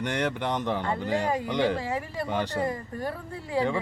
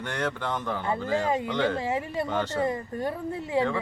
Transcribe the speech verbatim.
അഭിനയ ഭ്രാന്താണ്. അഭിനയ അല്ലേ തീർന്നില്ലേ?